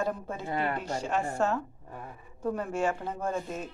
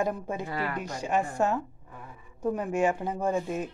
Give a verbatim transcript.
पारंपरिक डिश आसा तुम्हें भी अपने घर दे